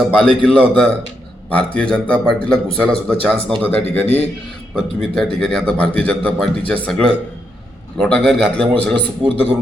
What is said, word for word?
बालेकिल्ला होता. भारतीय जनता पार्टीला घुसायला सुद्धा चान्स नव्हता त्या ठिकाणी, पण तुम्ही त्या ठिकाणी आता भारतीय जनता पार्टीच्या सगळं लोटांगण घातल्यामुळे सगळं सुपूर्द करून